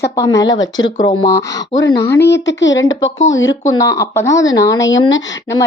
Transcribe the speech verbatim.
ஏசப்பா மேல வச்சிருக்கிறோமா? ஒரு நாணயத்துக்கு இரண்டு பக்கம் இருக்கும் தான், அப்பதான் அது நாணயம்னு நம்ம